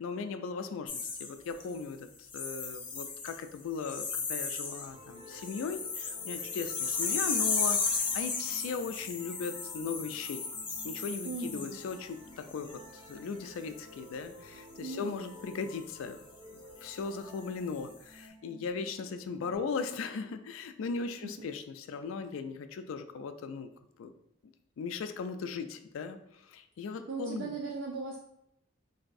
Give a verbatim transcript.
но у меня не было возможности. Вот я помню этот, э, вот как это было, когда я жила там с семьей. У меня чудесная семья, но они все очень любят много вещей. Ничего не выкидывают, все очень такое вот, люди советские, да. То есть все может пригодиться, все захламлено. И я вечно с этим боролась, но не очень успешно все равно. Я не хочу тоже кого-то, ну, как бы, мешать кому-то жить, да. И я вот Ну, у тебя, помню, наверное, была